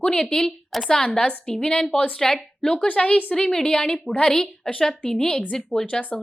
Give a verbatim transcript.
जिंकून येतील असा अंदाज टीव्ही नाईन पॉलस्टॅट, लोकशाही, श्री मीडिया आणि पुढारी अशा तिन्ही एक्झिट पोलच्या